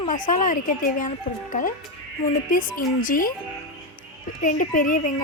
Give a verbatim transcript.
மசாலா அரைக்க தேவையான பொருட்கள் மூணு பீஸ் இஞ்சி, ரெண்டு பெரிய வெங்காயம்,